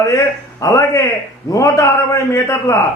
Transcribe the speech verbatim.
అలాగే నూట అరవై మీటర్ల